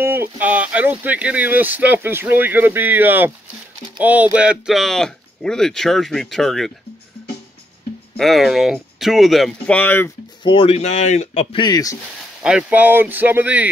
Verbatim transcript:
Uh, I don't think any of this stuff is really going to be uh, all that. Uh, what do they charge me, Target? I don't know. Two of them, five forty-nine a piece. I found some of these.